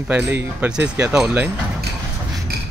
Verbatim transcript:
पहले ही परचेज़ किया था ऑनलाइन।